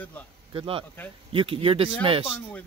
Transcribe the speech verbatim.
Good luck. Good luck. Okay? You, you're dismissed. You have fun with